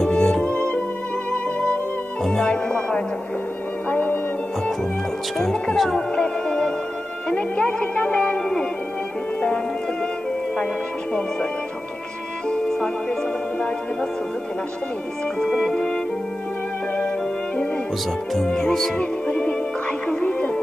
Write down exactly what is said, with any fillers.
bilirim. Ama aklımda çıkartmayacağım. Demek gerçekten beğendiniz. Evet, beğendim tabii. Ben yakışmış mı onu söyle? Çok yakışmış. Sarp Bey sana bunu verdiğinde nasıldı? Telaşlı mıydı? Sıkıntılı mıydı? Evet. Uzaktan da olsa. Evet, evet. Böyle bir kaygılıydı.